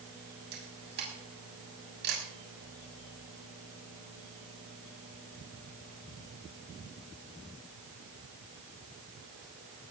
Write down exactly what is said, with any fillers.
(no speech)